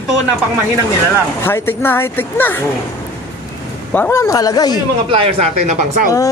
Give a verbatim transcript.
Ito na pang mahinang nila lang. High-tech na, high-tech na. Oh. Parang wala nakalagay. Ito yung mga pliers natin na pang south. Uh,